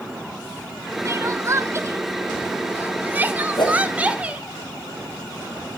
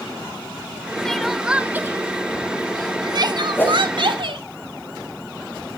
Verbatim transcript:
They don't love me. They don't love me.